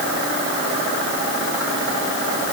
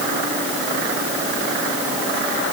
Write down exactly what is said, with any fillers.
(no speech)